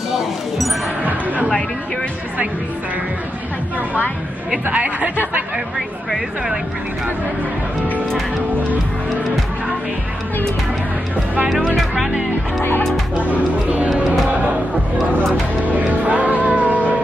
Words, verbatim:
The lighting here is just like so... It's like your what? It's either just like overexposed or like really dark. But I don't want to run it.